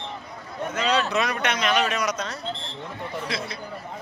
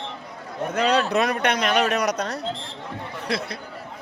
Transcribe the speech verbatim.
drone ಬಿಟ್ಟಾಗ ಮ್ಯಾಲ video ಮಾಡ್ತಾನೆ